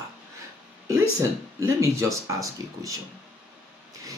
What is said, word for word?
Listen, let me just ask you a question.